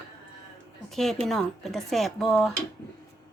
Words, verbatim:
โอเคพี่น้องเป็นตะแสบบ่